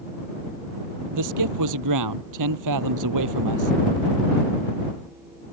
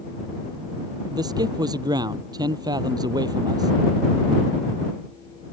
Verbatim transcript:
The skiff was aground ten fathoms away from us.